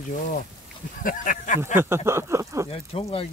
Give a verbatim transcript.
야, 종각이